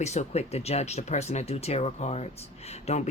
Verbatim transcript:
be so quick to judge the person or do tarot cards. Don't be